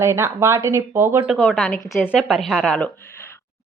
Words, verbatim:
అయినా వాటిని పోగొట్టుకోవటానికి చేసే పరిహారాలు.